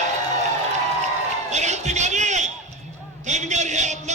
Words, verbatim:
तर या ठिकाणी धनगर हे आपलं